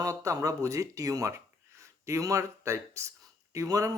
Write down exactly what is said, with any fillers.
সাধারণত আমরা বুঝি টিউমার টিউমার টাইপস টিউমারের